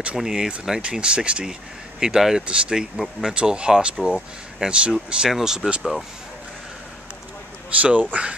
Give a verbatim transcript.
twenty-eighth, nineteen sixty, he died at the State Mental Hospital in San Luis Obispo. So